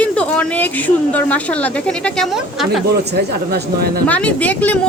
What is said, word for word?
কিন্তু অনেক সুন্দর মাশাআল্লাহ। দেখেন এটা কেমন, অনেক বড় সাইজ, আট মাস নয় না, মানে দেখলে